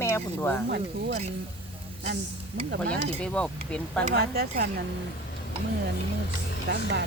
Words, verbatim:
แม่ผุนตัวมันทุนนั่นมึงกับยังสิไปบอกเปลี่ยนปันว่าจะสั่นนั่นเมื่อเมื่อสามบาท